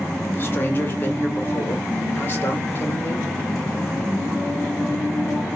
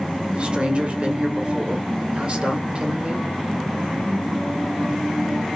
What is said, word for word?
Stranger's been here before. Now stop, can you?